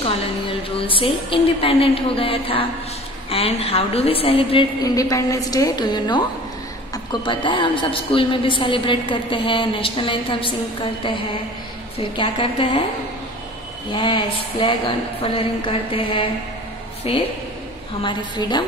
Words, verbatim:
Colonial rule से independent हो गया था। And how do we celebrate independence day, do you know? आपको पता है हम सब स्कूल में भी सेलिब्रेट करते हैं, नेशनल एंथम सिंग करते हैं, फिर क्या करते हैं, यस फ्लैग अनफर्लिंग करते हैं, फिर हमारी फ्रीडम